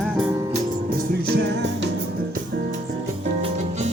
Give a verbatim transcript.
зустрічай.